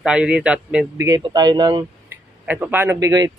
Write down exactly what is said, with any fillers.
tayo dito at magbigay po tayo ng kahit pa paano bigay